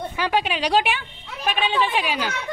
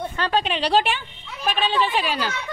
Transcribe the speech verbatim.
हा पकडायला गोट्या पकडायला जा सगळ्यांना.